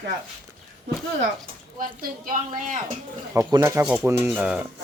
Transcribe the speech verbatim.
กับมันคือแบบวันตื่นจองแล้วขอบคุณนะครับขอบคุณเอ่อ